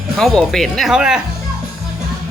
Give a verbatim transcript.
เขาบอกเป็นนะเขานะ